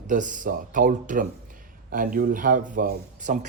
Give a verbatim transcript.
this uh, cowltrim, and you will have uh, some